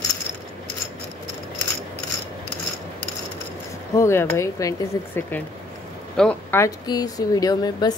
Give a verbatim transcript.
हो गया भाई ट्वेंटी सिक्स सेकेंड। तो आज की इस वीडियो में बस